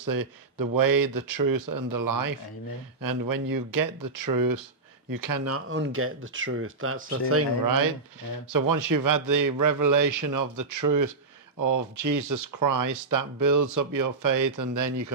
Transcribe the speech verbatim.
the, the way, the truth, and the life. Amen. And when you get the truth, you cannot unget the truth. That's the True. thing, Amen. right? Yeah. So once you've had the revelation of the truth of Jesus Christ, that builds up your faith, and then you can